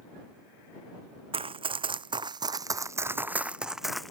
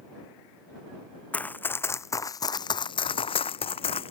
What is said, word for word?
(no speech)